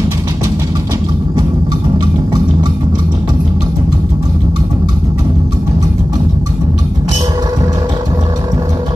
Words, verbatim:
(no speech)